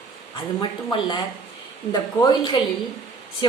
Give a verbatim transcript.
அது மட்டுமல்ல, இந்த கோயில்களில்